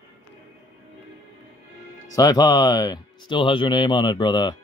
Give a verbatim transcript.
Sci-Fi! Still has your name on it, brother.